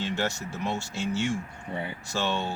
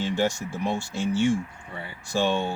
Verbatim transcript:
invested the most in you. Right. So